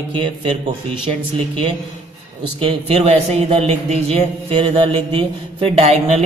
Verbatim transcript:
लिखिए, फिर कोफिशिएंट्स लिखिए, उसके फिर वैसे इधर लिख दीजिए, फिर इधर लिख दीजिए, फिर डायगनली